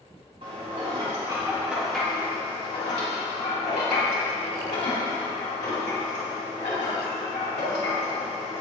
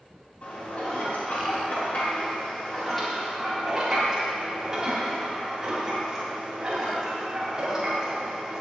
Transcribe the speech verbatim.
(no speech)